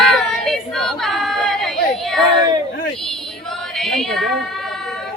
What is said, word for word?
Vishnu బారయ్య